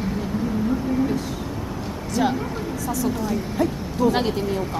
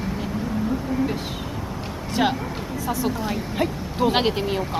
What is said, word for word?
よし。じゃあ早速、はい、どうぞ投げてみようか。